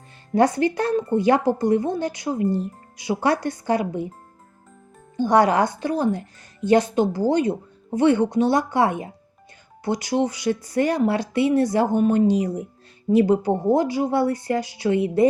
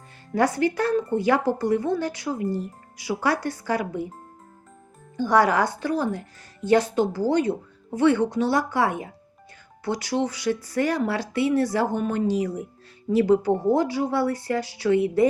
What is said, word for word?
На світанку я попливу на човні шукати скарби. Гаразд, Роне, я з тобою, вигукнула Кая. Почувши це, Мартини загомоніли, ніби погоджувалися, що ідея